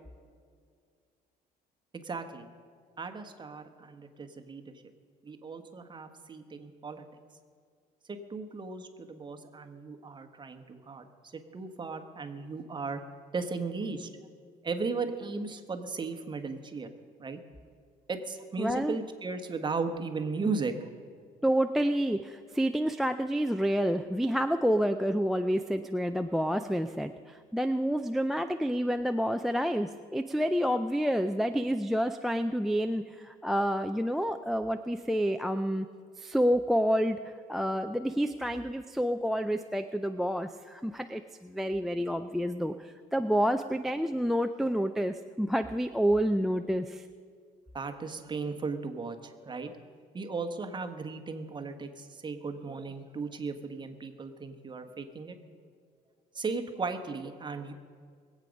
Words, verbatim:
Exactly. Add a star and it is a leadership. We also have seating politics. Sit too close to the boss and you are trying too hard. Sit too far and you are disengaged. Everyone aims for the safe middle chair, right? It's Well, musical chairs without even music. totally. Seating strategy is real. We have a coworker who always sits where the boss will sit, then moves dramatically when the boss arrives. It's very obvious that he is just trying to gain, uh, you know, uh, what we say, um, so-called. Uh, that he's trying to give so-called respect to the boss, but it's very, very obvious though. The boss pretends not to notice, but we all notice. That is painful to watch, right? We also have greeting politics, say good morning too cheerfully and people think you are faking it. Say it quietly and you,